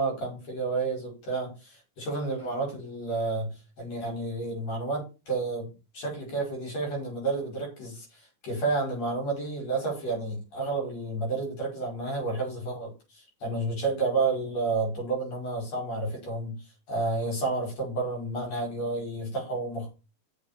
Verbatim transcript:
آه، كان في جوايز وبتاع. بشوف إن المعلومات ال- إن يعني المعلومات آه، بشكل كافي دي، شايف إن المدارس بتركز كفاية عن المعلومة دي للأسف. يعني أغلب المدارس بتركز على المناهج والحفظ فقط، يعني مش بتشجع بقى الطلاب إن هم يوسعوا معرفتهم، آه، يوسعوا معرفتهم بره المنهج، يفتحوا